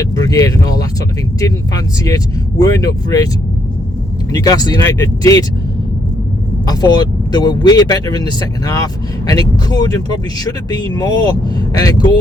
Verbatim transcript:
brigade and all that sort of thing. Didn't fancy it, weren't up for it. Newcastle United did. I thought they were way better in the second half, and it could and probably should have been more uh, goals.